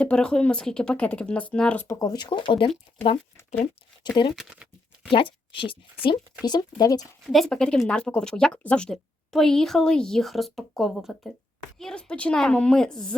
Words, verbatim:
Порахуємо, скільки пакетиків у нас на розпаковочку. один, два, три, чотири, п'ять, шість, сім, вісім, дев'ять, десять пакетиків на розпаковочку, як завжди. Поїхали їх розпаковувати. І розпочинаємо ми з